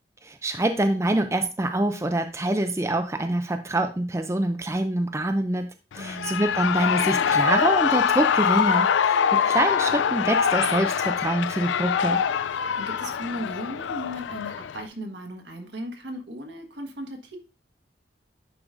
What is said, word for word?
Schreib deine Meinung erst mal auf oder teile sie auch einer vertrauten Person im kleinen Rahmen mit. So wird dann deine Sicht klarer und der Druck geringer. Mit kleinen Schritten wächst das Selbstvertrauen für die Gruppe. Und gibt es Formulierungen, wie man eine abweichende Meinung einbringen kann, ohne konfrontativ